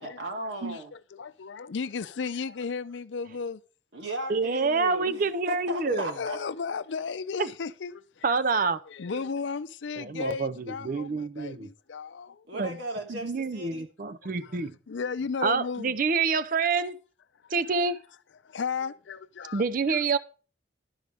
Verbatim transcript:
Oh. You can see, you can hear me, boo boo. Yeah, I yeah, we can hear you. Oh, my baby. Hold on. Boo boo, I'm sick. Gage gone. My baby's gone. Where they go to Jefferson City? T T. Yeah, you know. Oh, did you hear your friend, T T? Huh? Did you hear your